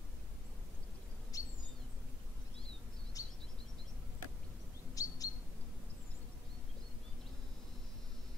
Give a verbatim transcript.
(no speech)